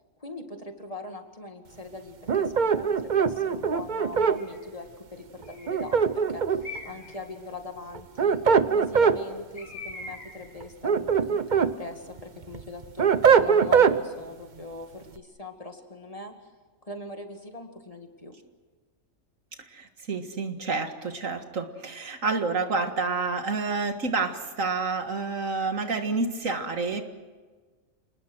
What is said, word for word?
Quindi potrei provare un attimo a iniziare da lì, perché secondo me potrebbe essere un buon metodo, ecco, per ricordarmi le date, perché anche avendola davanti, visivamente, secondo me potrebbe stare molto più impressa, perché come ti ho detto, non sono proprio fortissima, però secondo me con la memoria visiva un pochino di più. Sì, sì, certo, certo. Allora, guarda, eh, ti basta eh, magari iniziare